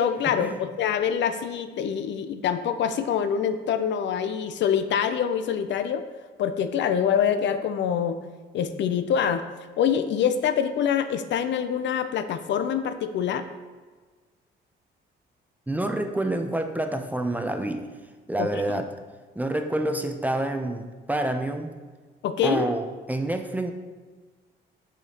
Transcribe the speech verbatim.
claro, o sea, verla así y, y, y tampoco así como en un entorno ahí solitario, muy solitario, porque claro, igual voy a quedar como espirituada. Oye, ¿y esta película está en alguna plataforma en particular? No recuerdo en cuál plataforma la vi, la Ok, verdad. No recuerdo si estaba en Paramount ok. o en Netflix.